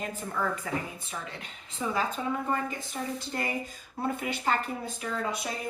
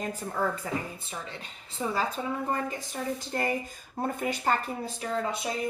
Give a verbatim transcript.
and some herbs that I need started. So that's what I'm gonna go ahead and get started today. I'm gonna finish packing this dirt. I'll show you